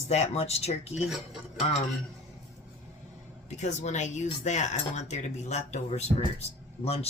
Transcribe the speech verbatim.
that much turkey, um, because when I use that, I want there to be leftovers for lunch